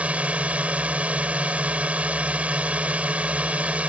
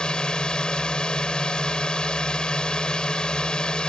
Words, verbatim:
(no speech)